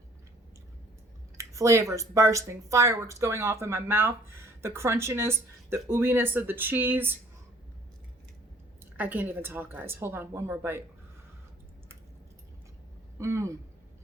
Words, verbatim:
Flavors bursting, fireworks going off in my mouth, the crunchiness, the ooiness of the cheese. I can't even talk, guys. Hold on, one more bite. Mmm.